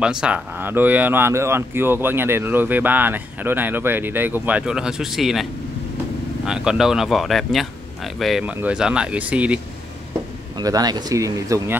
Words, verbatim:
Bán xả đôi loa nữa Onkyo các bác nha, để đôi V ba này. Đôi này nó về thì đây có vài chỗ nó hơi sút xi này. Đấy, còn đâu là vỏ đẹp nhá. Đấy, về mọi người dán lại cái xi đi. Mọi người dán lại cái xi thì mình dùng nhá.